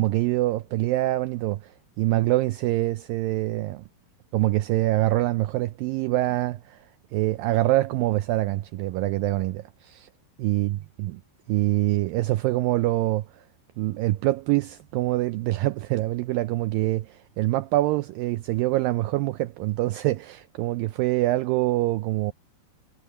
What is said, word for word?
como que ellos peleaban y todo. Y McLovin se, se como que se agarró a las mejores tipas. Eh, agarrar es como besar acá en Chile, para que te haga una idea. Y, y eso fue como lo, el plot twist como de, de la, de la película, como que el más pavo eh, se quedó con la mejor mujer. Pues entonces, como que fue algo como